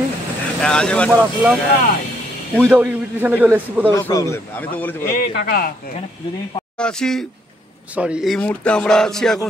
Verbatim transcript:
আসলাম without ইনভিটেশনে চলে এসেছি প্রথমে প্রবলেম আমি তো বলেছি এই কাকা এখানে যদি আছি সরি এই মুহূর্তে আমরা আছি এখন